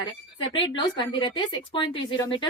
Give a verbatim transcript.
Separate blouse ಬಂದಿರುತ್ತೆ. Six point three zero metre